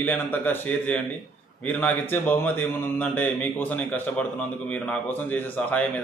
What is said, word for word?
వీలైనంతగా share చేయండి. మీరు నాకు ఇచ్చే బహుమతి ఏముందంటే మీకోసం నేను కష్టపడుతున్నందుకు మీరు నా కోసం చేసే సహాయం